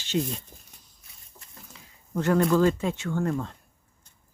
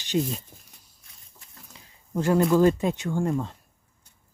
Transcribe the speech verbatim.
ще є. Вже не болить те, чого нема.